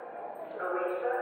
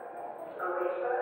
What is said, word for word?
(no speech)